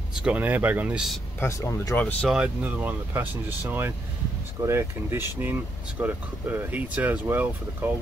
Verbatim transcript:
It's got an airbag on this on the driver's side, another one on the passenger side. It's got air conditioning, it's got a uh, heater as well for the cold